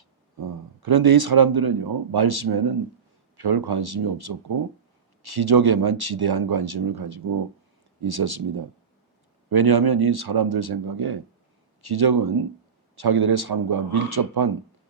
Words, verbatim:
어, 그런데 이 사람들은요, 말씀에는 별 관심이 없었고 기적에만 지대한 관심을 가지고 있었습니다. 왜냐하면 이 사람들 생각에 기적은 자기들의 삶과 밀접한